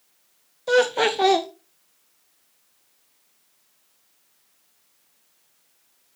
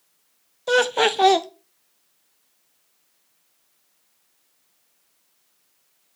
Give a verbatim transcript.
(no speech)